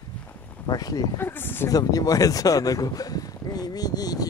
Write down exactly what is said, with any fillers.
Пошли. Из-за обнимает за ногу. Не видите.